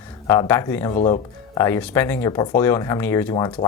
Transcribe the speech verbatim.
uh, back of the envelope, uh, your spending, your portfolio, and how many years you want it to last.